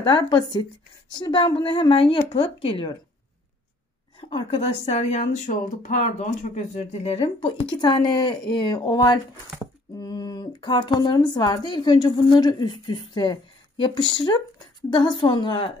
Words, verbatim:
kadar basit. Şimdi ben bunu hemen yapıp geliyorum. Arkadaşlar yanlış oldu. Pardon, çok özür dilerim. Bu iki tane e, oval m, kartonlarımız vardı. İlk önce bunları üst üste yapıştırıp daha sonra